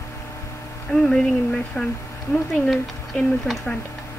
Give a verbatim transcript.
I'm moving in with my friend. I'm moving in with my friend.